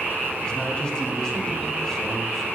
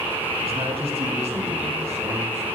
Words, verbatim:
Znaczy,